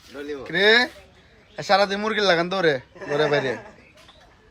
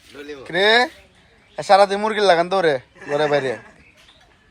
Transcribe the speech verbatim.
রে সারাদিন মুরগির লাগান দৌড়ে ঘরে বাইরে